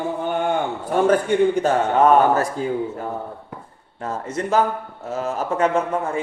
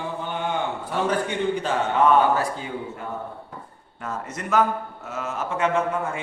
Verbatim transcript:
Malam. Salam rescue dulu kita. Salam rescue. Nah, izin Bang, uh, apa kabar Bang hari ini?